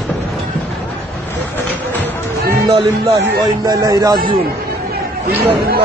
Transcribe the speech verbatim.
ইন্না লিল্লাহি ওয়া ইন্না ইলাইহি রাজিউন।